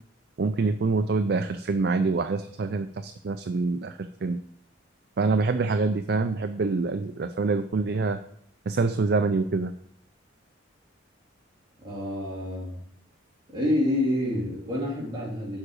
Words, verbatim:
ممكن يكون مرتبط بآخر فيلم عادي، وأحداث حصلت تاني بتحصل في نفس ال- آخر فيلم. فأنا بحب الحاجات دي، فاهم؟ بحب ال- الأفلام اللي بيكون ليها تسلسل زمني وكده. آه، اي اي اي وانا احب بعد هذه